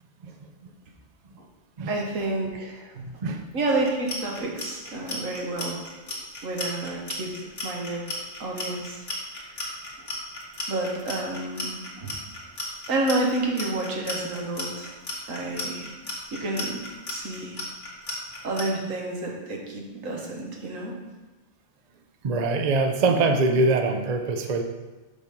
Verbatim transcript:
I think, yeah, they pick topics uh, very well with a kid-minded audience. But um, I don't know. I think if you watch it as an adult, I you can see other things that the kid doesn't. You know. Right. Yeah. Sometimes they do that on purpose for